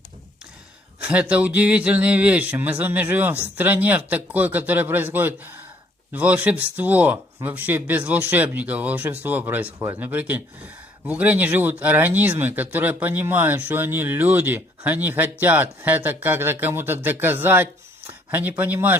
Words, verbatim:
Это удивительные вещи. Мы с вами живем в стране, в такой, в которой происходит волшебство. Вообще без волшебников волшебство происходит. Ну прикинь, в Украине живут организмы, которые понимают, что они люди, они хотят это как-то кому-то доказать. Они понимают,